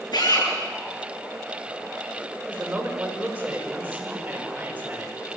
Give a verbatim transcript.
There's a moment one looks at it, one sees it, and I understand it.